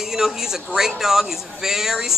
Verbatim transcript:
You know, he's a great dog. He's very